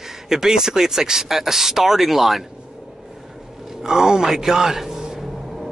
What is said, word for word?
It basically, it's like a starting line. Oh my god.